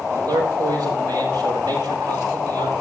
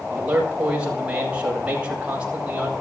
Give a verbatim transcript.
Alert poised on the main showed nature constantly on